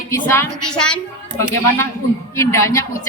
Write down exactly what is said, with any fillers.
Pisang, bagaimana indahnya ucapan